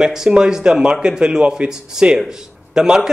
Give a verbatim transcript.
maximize the market value of its shares. The market